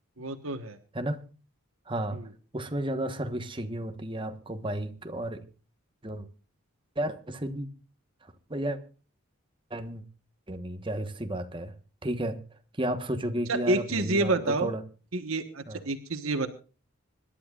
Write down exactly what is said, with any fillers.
वो तो है। है ना। हाँ, हम्म। उसमें ज़्यादा सर्विस चाहिए होती है आपको बाइक और जो, यार ऐसे भी भैया टाइम नहीं, जाहिर सी बात है। ठीक है, कि आप सोचोगे अच्छा कि यार एक अब चीज ये यही आपको बताओ थोड़ा। कि ये, अच्छा हाँ। एक चीज ये बताओ